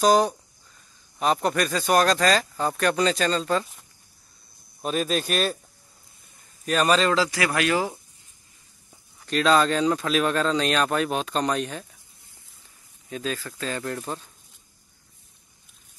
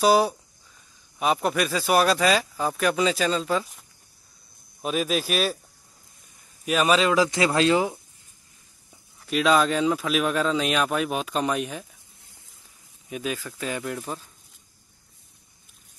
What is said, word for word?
दोस्तों आपका फिर से स्वागत है आपके अपने चैनल पर। और ये देखिए ये हमारे उड़द थे भाइयों, कीड़ा आ गया इनमें, फली वगैरह नहीं आ पाई, बहुत कम आई है। ये देख सकते हैं पेड़ पर।